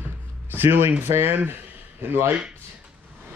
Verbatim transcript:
ceiling fan and lights.